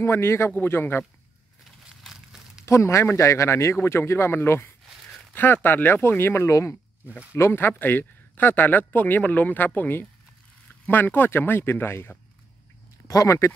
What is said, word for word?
วันนี้ครับคุณผู้ชมครับต้นไม้มันใหญ่ขนาดนี้คุณผู้ชมคิดว่ามันล้มถ้าตัดแล้วพวกนี้มันล้มนะครับล้มทับไอ้ถ้าตัดแล้วพวกนี้มันล้มทับพวกนี้มันก็จะไม่เป็นไรครับเพราะมันเป็น